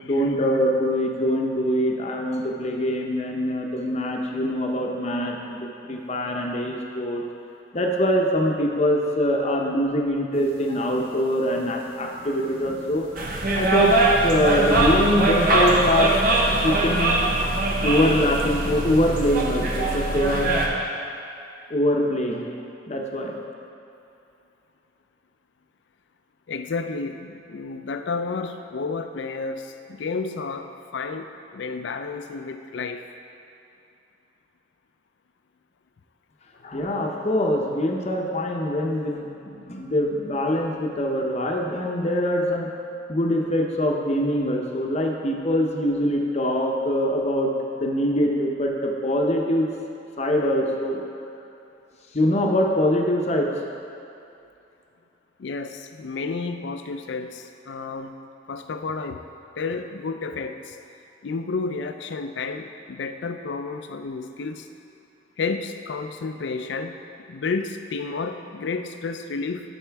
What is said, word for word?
don't uh, do it, don't do it, I want to play game. Then uh, the match, you know about match, the free fire and the esports. That's why some people uh, are losing interest in outdoor and act- activities also, because uh, the gaming themselves are getting overlapping, overplaying also, because they are overplaying. That's why. Exactly. Mm, that are not over players. Games are fine when balancing with life. Yeah, of course, games are fine when with they balance with our life, and there are some good effects of gaming also. Like people usually talk uh, about the negative, but the positive s- side also. You know about positive sides. Yes, many positive sides. Um, first of all, I tell good effects. Improve reaction time, better problem solving skills, helps concentration, builds teamwork, great stress relief,